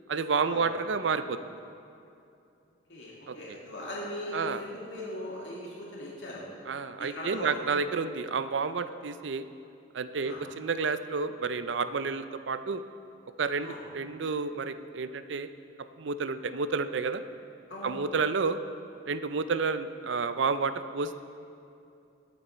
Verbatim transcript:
అది వార్మ్ వాటర్‌గా మారిపోతుంది. Okay. Okay. Okay. So, అది మీ ఆ! మీ ఫ్రెండ్‌కి మీరు ఈ సూచన ఇచ్చారు. ఆ! ఈ అయితే నాకు నా కాలంలో దగ్గరుంది. ఆ వార్మ్ వాటర్ తీసి అంటే ఒక ఆ! చిన్న గ్లాస్‌లో మరి నార్మల్ నీళ్ళతో పాటు ఒక రెండు, ఆ! రెండు మరి ఏంటంటే కప్పు మూతలుంటాయి. మూతలుంటాయి గదా! ఆ అవును. మూతలలో రెండు మూతల ఆహ్, వార్మ్ వాటర్ పోసి